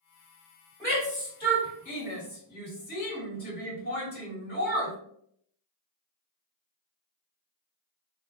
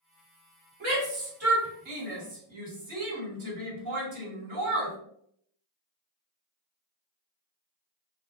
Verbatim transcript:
Mister Penis, you seem to be pointing north.